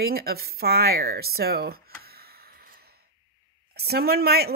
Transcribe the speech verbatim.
Ring of Fire. So someone might